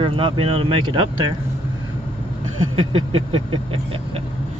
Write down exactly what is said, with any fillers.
of not being able to make it up there.